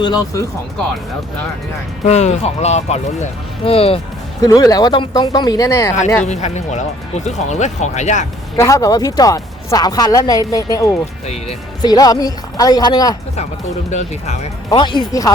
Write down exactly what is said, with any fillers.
คือเราซื้อของก่อนแล้วแล้วง่ายๆซื้อของรอก่อนรถเลยเออคือรู้อยู่แล้วว่าต้องต้องต้องมีแน่ๆคันนี้คือมีคันในหัวแล้วกูซื้อของกันเว้ยของหายากก็เท่ากับว่าพี่จอดสามคันแล้วในในในอู่สี่เลยสี่แล้วมีอะไรอีกคันนึงอ่ะก็สามประตูเดิมๆสีขาวไงอ๋ออีขาว